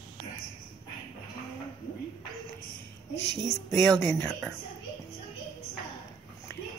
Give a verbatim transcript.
She's building her.